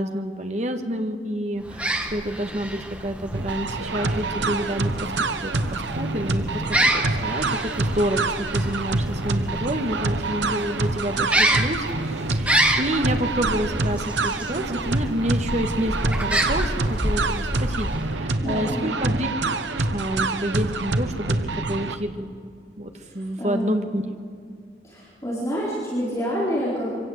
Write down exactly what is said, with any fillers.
полезным, и что это должна быть какая-то такая насыщающая тебе еда, не просто спать или не просто спать. Вот это здорово, что ты занимаешься своим здоровьем, потому что для тебя большой плюс. И я попробую разобраться в этой ситуации. У меня еще есть несколько вопросов, которые я хочу спросить. Сколько времени у тебя есть на то, чтобы приготовить еду вот, в одном дне? Вы знаете, что в идеале